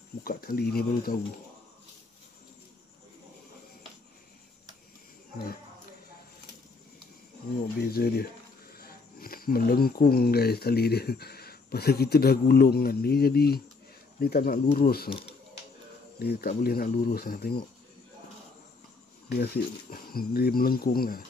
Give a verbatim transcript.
Buka tali ni baru tahu. Nah, tengok beza dia. Melengkung guys tali dia. Pasal kita dah gulung kan. Dia jadi dia tak nak lurus. Dia tak boleh nak lurus. Tengok. Dia asyik dia melengkung lah.